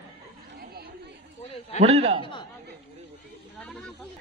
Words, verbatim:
முடிஞ்சுதா?